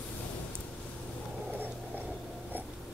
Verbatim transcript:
(no speech)